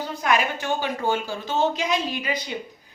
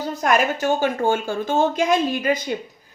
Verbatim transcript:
सारे बच्चों को कंट्रोल करूँ, तो वो क्या है लीडरशिप।